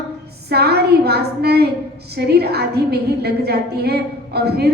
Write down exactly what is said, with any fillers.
सारी वासनाएं शरीर आदि में ही लग जाती हैं और फिर